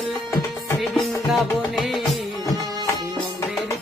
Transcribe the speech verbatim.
সে বৃন্দাবনে